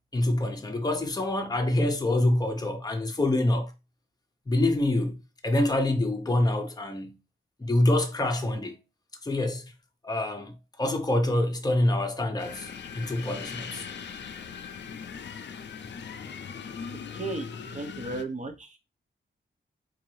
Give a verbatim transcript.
into punishment. Because if someone adheres to hustle culture and is following up, believe me, you eventually they will burn out and they will just crash one day. So yes, um, hustle culture is turning our standards into punishments. Okay, thank you very much.